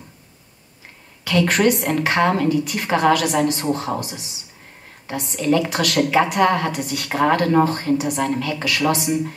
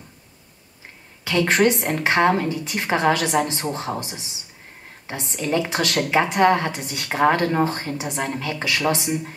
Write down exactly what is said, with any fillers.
Kay Chris entkam in die Tiefgarage seines Hochhauses. Das elektrische Gatter hatte sich gerade noch hinter seinem Heck geschlossen,